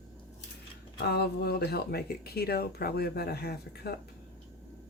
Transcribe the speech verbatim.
Olive oil to help make it keto, probably about a half a cup.